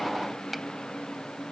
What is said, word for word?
(no speech)